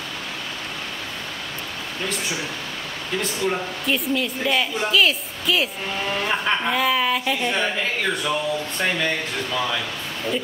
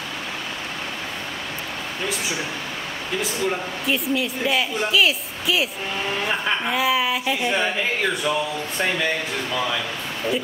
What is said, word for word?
Yung sugar. Kiss Ula. Kiss Miss. Kiss. Kiss. She's uh, eight years old, same age as mine.